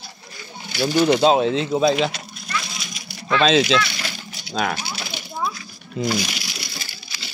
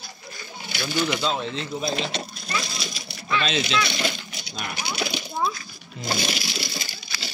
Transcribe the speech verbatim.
Dẫn đu tao ấy đi, cô bay ra. Cô bay được chưa? À. Ừ.